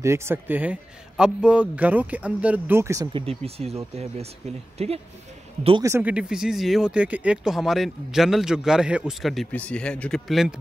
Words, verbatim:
देख सकते हैं। अब घरों के अंदर दो किस्म के डी पी सीज होते हैं बेसिकली, ठीक है। दो किस्म के डी पी सीज ये होते हैं कि एक तो हमारे जनरल जो घर है उसका डी पी सी है जो कि प्लिंथ